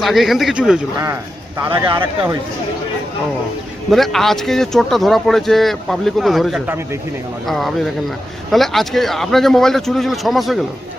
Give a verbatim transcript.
আগে এখান থেকে চুরি হয়েছিল? হ্যাঁ, তার আগে আর একটা হয়েছে। ও, মানে আজকে যে চোরটা ধরা পড়েছে, পাবলিক ওকে ধরেছে? আমি দেখিনি। আপনি দেখেন না? তাহলে আজকে আপনার যে মোবাইলটা চুরি হয়েছিল ছ মাস হয়ে গেল?